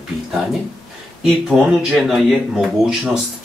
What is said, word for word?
pitanje i ponuđena je mogućnost